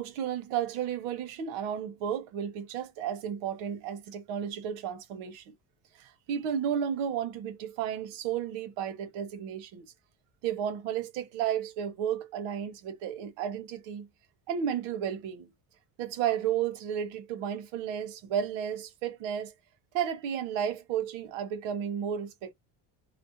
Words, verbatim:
Social and cultural evolution around work will be just as important as the technological transformation. People no longer want to be defined solely by their designations. They want holistic lives where work aligns with their i- identity and mental well being. That's why roles related to mindfulness, wellness, fitness, therapy, and life coaching are becoming more respected.